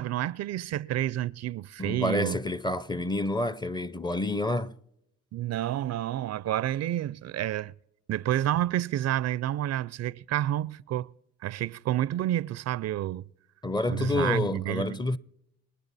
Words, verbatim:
Não é aquele C três antigo, Não parece feio. aquele carro feminino lá, que é meio de bolinha lá? Não, não. Agora ele. É... Depois dá uma pesquisada aí, dá uma olhada. Você vê que carrão que ficou. Achei que ficou muito bonito, sabe? O, Agora é o tudo, design agora é dele. tudo